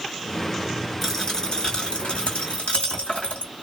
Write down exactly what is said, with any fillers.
(no speech)